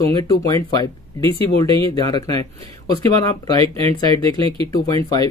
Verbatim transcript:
होंगे two point five, DC voltage ध्यान रखना है। उसके बाद आप राइट हैंड साइड देख लें कि टू पॉइंट फाइव